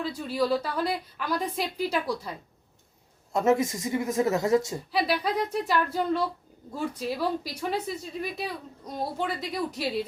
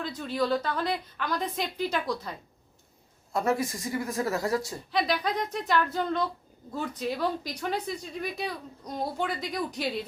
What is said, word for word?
করে চুরি হলো, তাহলে আমাদের সেফটিটা কোথায়? আপনার কি সিসিটিভিতে সেটা দেখা যাচ্ছে? হ্যাঁ দেখা যাচ্ছে, চারজন লোক ঘুরছে এবং পিছনে সিসিটিভিকে উপরের দিকে উঠিয়ে দিয়েছে।